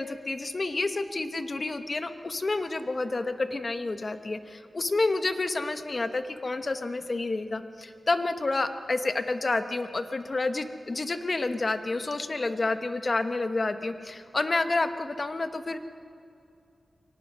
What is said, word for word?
सकती है, जिसमें ये सब चीज़ें जुड़ी होती है ना, उसमें मुझे बहुत ज़्यादा कठिनाई हो जाती है। उसमें मुझे फिर समझ नहीं आता कि कौन-सा समय सही रहेगा। तब मैं थोड़ा ऐसे अटक जाती हूँ और फिर थोड़ा झि झिझकने लग जाती हूँ, सोचने लग जाती हूँ, विचारने लग जाती हूँ। और मैं अगर आपको बताऊँ ना, तो फिर